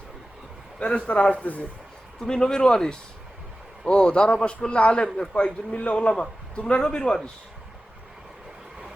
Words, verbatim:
ফেরেশতারা হাসতেছে, তুমি নবীর ওয়ারিস? ও ধারা পাশ করলে আলেম, কয়েকজন মিললে ওলামা, তোমরা নবীর ওয়ারিস?